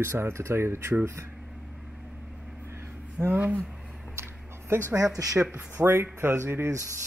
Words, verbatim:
Decided to tell you the truth. Um, I think it's gonna have to ship freight because it is